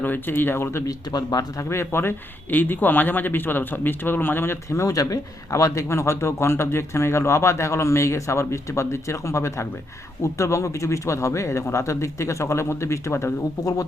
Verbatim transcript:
রয়েছে এই জায়গাগুলোতে বৃষ্টিপাত বাড়তে থাকবে। এরপরে এই দিকেও মাঝে মাঝে বৃষ্টিপাত হবে, বৃষ্টিপাতগুলো মাঝে মাঝে থেমেও যাবে, আবার দেখবেন হয়তো ঘন্টা দুয়েক থেমে গেল, আবার দেখা গেলো মেঘ এসে আবার বৃষ্টিপাত দিচ্ছে, এরকমভাবে থাকবে। উত্তরবঙ্গ কিছু বৃষ্টিপাত হবে, এই দেখুন রাতের দিক থেকে সকালের মধ্যে বৃষ্টিপাত হবে। উপকূলবর্তী